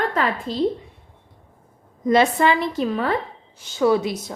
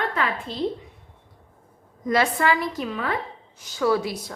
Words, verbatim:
સરળતાથી લસાની કિંમત શોધી શકો.